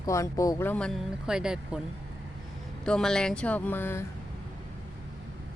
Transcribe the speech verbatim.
ก่อนปลูกแล้วมันไม่ค่อยได้ผลตัวแมลงชอบมา